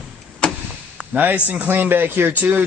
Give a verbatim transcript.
Nice and clean back here too.